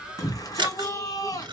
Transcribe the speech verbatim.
Come on!